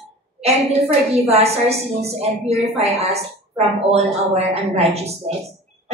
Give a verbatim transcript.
and will forgive us our sins and purify us from all our unrighteousness.